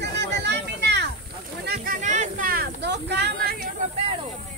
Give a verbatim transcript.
Una canasta, dos camas y un ropero.